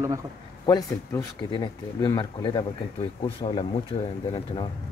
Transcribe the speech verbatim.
lo mejor. ¿Cuál es el plus que tiene este Luis Marcoleta? Porque en tu discurso hablas mucho de, del entrenador.